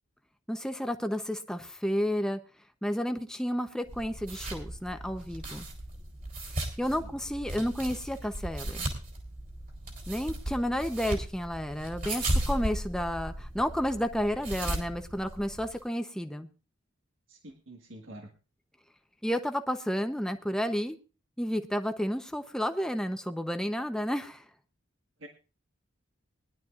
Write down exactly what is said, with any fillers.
Não sei se era toda sexta-feira, mas eu lembro que tinha uma frequência de shows, né, ao vivo. E eu não consi eu não conhecia a Cássia Eller. Nem tinha a menor ideia de quem ela era. Era bem acho que o começo da não o começo da carreira dela, né, mas quando ela começou a ser conhecida. Sim, sim, claro. E eu estava passando, né, por ali e vi que estava tendo um show, fui lá ver, né, não sou boba nem nada, né. É.